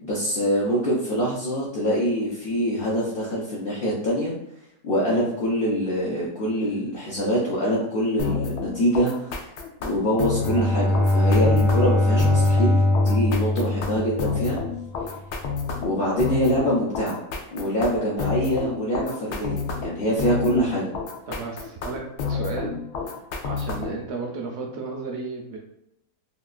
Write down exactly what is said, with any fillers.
بس آه، ممكن في لحظة تلاقي في هدف دخل في الناحية التانية وقلب كل ال- كل الحسابات وقلب كل النتيجة وبوظ كل حاجة. فهي الكورة ما فيهاش مستحيل، دي نقطة بحبها جدا فيها. وبعدين هي لعبة ممتعة ولعبة جماعية ولعبة فردية، يعني هي فيها كل حاجة. طب هسألك سؤال، عشان انت برضه لفتت نظري